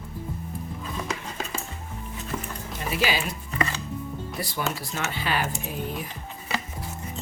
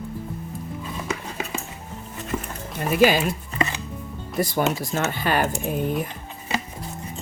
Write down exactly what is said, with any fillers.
And again, this one does not have a